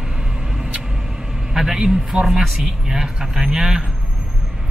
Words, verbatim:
ada informasi ya, katanya